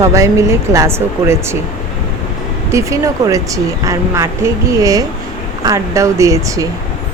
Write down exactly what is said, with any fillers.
সবাই মিলে ক্লাসও করেছি, টিফিনও করেছি, আর মাঠে গিয়ে আড্ডাও দিয়েছি।